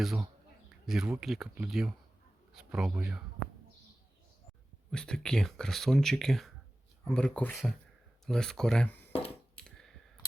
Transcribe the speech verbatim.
Зірву кілька плодів, спробую. Ось такі красунчики абрикоси Лескоре.